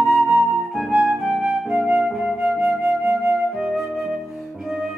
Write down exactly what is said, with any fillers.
(no speech)